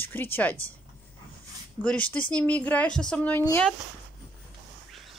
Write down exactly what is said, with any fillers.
кричать. Говоришь, ты с ними играешь, а со мной нет?